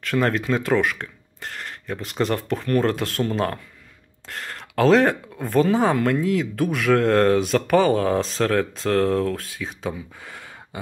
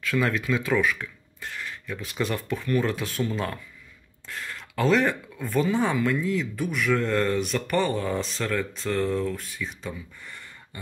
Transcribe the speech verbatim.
чи навіть не трошки, я би сказав, похмура та сумна. Але вона мені дуже запала серед усіх там